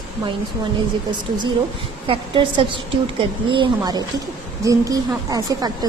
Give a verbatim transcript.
Minus one is equals to zero. Factor substitute कर दिए हमारे, ठीक है, जिनकी हम ऐसे फैक्टर